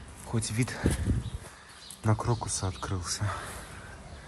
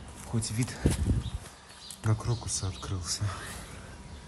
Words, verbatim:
Хоть вид на крокуса открылся.